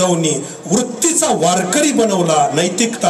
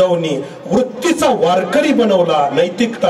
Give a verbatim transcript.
वृत्तीचा वारकरी बनवला, नैतिकता